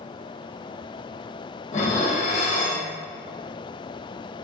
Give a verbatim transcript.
(no speech)